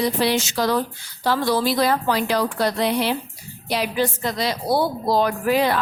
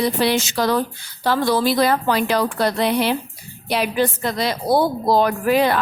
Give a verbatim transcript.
Finish करो। तो हम रोमी को यहाँ पॉइंट आउट कर रहे हैं कि एड्रेस कर रहे हैं, ओ गॉड वेयर